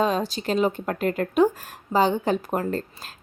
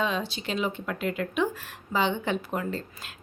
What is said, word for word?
చికెన్లోకి పట్టేటట్టు బాగా కలుపుకోండి.